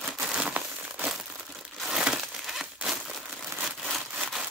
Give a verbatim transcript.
(no speech)